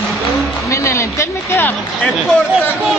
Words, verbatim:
Me en el Entel me quedaba. Es corta.